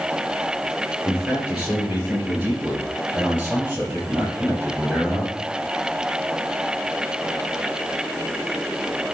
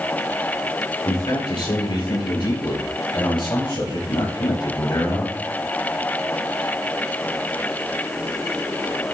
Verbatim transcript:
In fact, to simply think we're deeper, and on some subject not connected with their own.